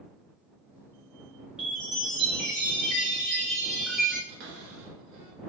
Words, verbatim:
(no speech)